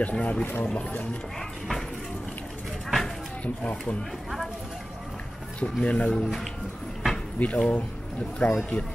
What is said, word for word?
Nabi omak yan. Some awkward. Sụp miền là video được trao tiệt.